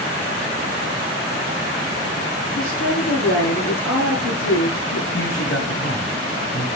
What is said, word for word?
This turning away is R ninety-two. It usually doesn't count.